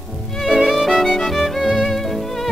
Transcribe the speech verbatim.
(no speech)